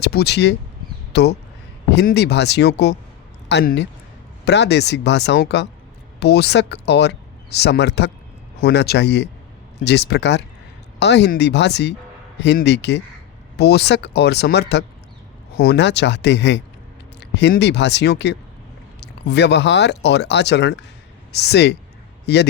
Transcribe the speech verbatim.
पूछिए तो हिंदी भाषियों को अन्य प्रादेशिक भाषाओं का पोषक और समर्थक होना चाहिए, जिस प्रकार अहिंदी भाषी हिंदी के पोषक और समर्थक होना चाहते हैं। हिंदी भाषियों के व्यवहार और आचरण से यदि